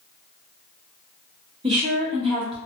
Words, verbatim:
Be sure and have